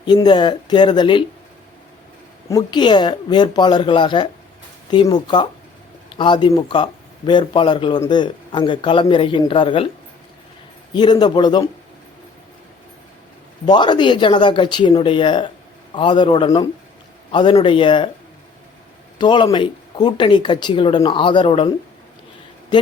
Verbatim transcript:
இந்த தேர்தலில் முக்கிய வேட்பாளர்களாக திமுக, அதிமுக வேட்பாளர்கள் வந்து அங்கு களமிறகின்றார்கள். இருந்த பொழுதும் பாரதிய ஜனதா கட்சியினுடைய ஆதரவுடனும் அதனுடைய தோழமை கூட்டணி கட்சிகளுடன் ஆதரவுடன்